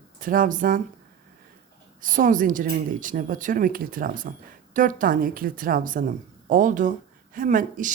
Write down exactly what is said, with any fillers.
trabzan, son zincirimin de içine batıyorum, ikili trabzan. dört tane ikili trabzanım oldu. Hemen iş